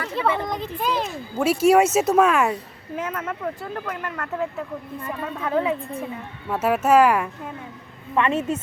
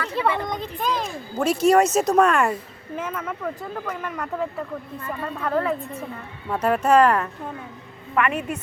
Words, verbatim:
বুড়ি কি হয়েছে তোমার? ম্যাম আমার প্রচন্ড পরিমাণ মাথা ব্যথা করতেছে, আমার ভালো লাগছে না। মাথা ব্যথা? হ্যাঁ ম্যাম। পানি